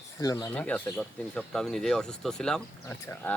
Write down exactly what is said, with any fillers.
ছিল না, ঠিক আছে। গত তিন সপ্তাহ আমি নিজেই অসুস্থ ছিলাম। আচ্ছা।